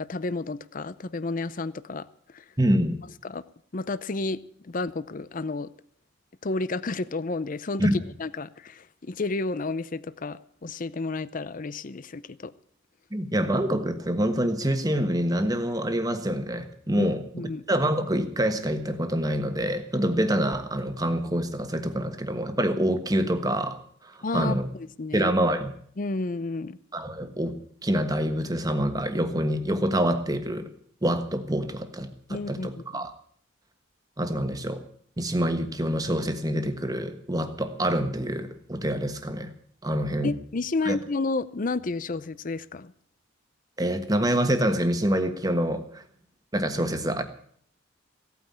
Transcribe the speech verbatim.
食べ物とか食べ物屋さんとかうん。ますか？また次、バンコク、あの、通りかかると思うんで、その時になんか行けるようなお店とか教えてもらえたら嬉しいですけど。いや、バンコクって本当に中心部に何でもありますよね。うん、もう、実うん、はバンコクいっかいしか行ったことないので、ちょっとベタなあの観光地とかそういうところなんですけども、やっぱり王宮とか、あああ、その、うですね。寺周り、うん、あの、大きな大仏様が横に、横たわっているワット・ポートがあうん、ったりとうん、か、あとなんでしょう。三島由紀夫の小説に出てくるワット・アルンっていうお寺ですかね。あの辺。え、三島由紀夫のなんていう小説ですか？えー名前忘れたんですけど、三島由紀夫のなんか小説あ